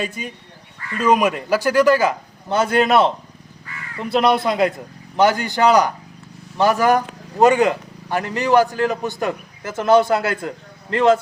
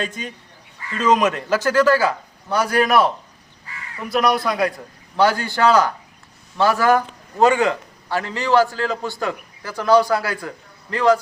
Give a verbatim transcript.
Video मध्ये लक्षात येत आहे का? माझे नाव, तुमचं नाव सांगायचं, माझी शाळा, माझा वर्ग आणि मी वाचलेलं पुस्तक त्याचं नाव सांगायचं. मी वाच